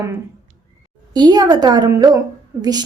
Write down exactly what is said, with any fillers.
ఈ అవతారంలో విష్ణు